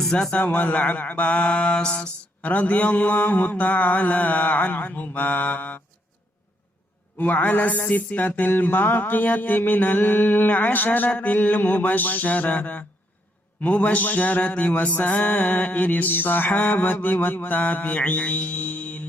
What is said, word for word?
Hamzah wal Abbas radhiyallahu ta'ala anhuma وعلى الستة الباقية من العشرة المبشرة مبشرة وسائر الصحابة والتابعين